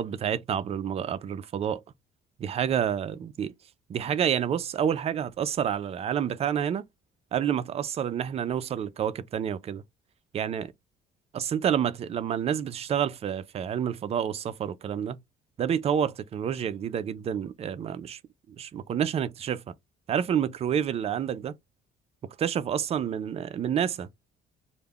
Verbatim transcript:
بتاعتنا عبر المض... عبر الفضاء. دي حاجة دي دي حاجة يعني، بص، أول حاجة هتأثر على العالم بتاعنا هنا قبل ما تأثر إن إحنا نوصل لكواكب تانية وكده. يعني أصل أنت لما ت... لما الناس بتشتغل في في علم الفضاء والسفر والكلام ده، ده بيطور تكنولوجيا جديدة جدا. آه، ما مش مش ما كناش هنكتشفها. أنت عارف الميكروويف اللي عندك ده مكتشف أصلا من من ناسا.